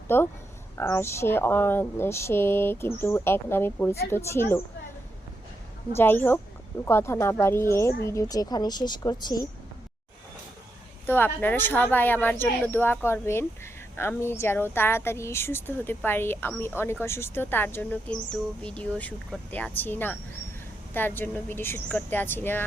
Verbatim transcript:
থাকতো, আর সে সে কিন্তু এক নামে পরিচিত ছিল। যাই হোক, কথা না বাড়িয়ে ভিডিওটি এখানে শেষ করছি। তো আপনারা সবাই আমার জন্য দোয়া করবেন, আমি যেন তাড়াতাড়ি সুস্থ হতে পারি। আমি অনেক অসুস্থ, তার জন্য কিন্তু ভিডিও শ্যুট করতে আছি না তার জন্য ভিডিও শ্যুট করতে আছি না